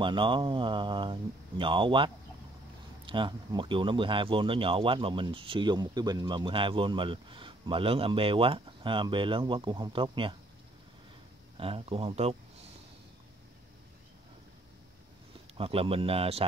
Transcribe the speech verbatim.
mà nó nhỏ watt ha. Mặc dù nó mười hai vôn nó nhỏ watt mà mình sử dụng một cái bình mà mười hai vôn mà mà lớn ampe quá ha, ampe lớn quá cũng không tốt nha, à, cũng không tốt. Hoặc là mình xài